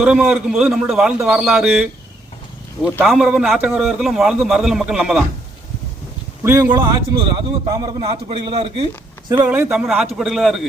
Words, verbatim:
துறைமுகம் இருக்கும்போது நம்மளோட வாழ்ந்த வரலாறு ஒரு தாமிரபரணி ஆற்றங்கரையோரத்தில் வாழ்ந்து மருதல மக்கள் நம்ம தான். புளியங்குளம் ஆற்றனூர் அதுவும் தாமிரபரணி ஆற்றுப்படுகையில் தான் இருக்குது. சிவகலையும் தமிழ் ஆற்றுப்படுகையில் தான் இருக்குது.